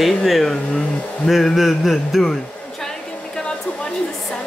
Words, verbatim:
Hey there. No, no, no, do it. I'm trying to get Mika not to watch the sound.